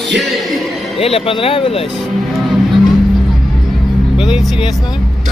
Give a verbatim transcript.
Эля, понравилось? Было интересно?